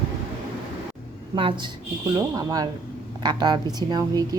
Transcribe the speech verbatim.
মাছগুলো আমার কাটা বিছিনাও হয়ে গিয়ে